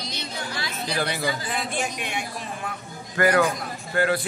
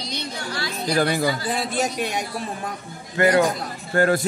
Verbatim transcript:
Domingo. Sí, domingo. Es el día que hay como más. Pero, pero sí.